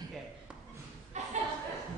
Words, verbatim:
Okay.